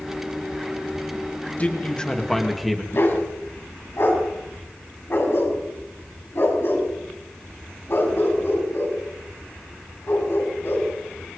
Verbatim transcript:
Didn't you try to find the cave in here?